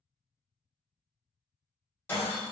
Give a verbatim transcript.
(no speech)